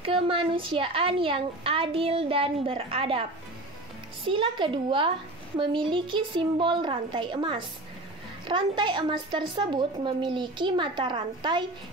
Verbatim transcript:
kemanusiaan yang adil dan beradab. Sila kedua memiliki simbol rantai emas. Rantai emas tersebut memiliki mata rantai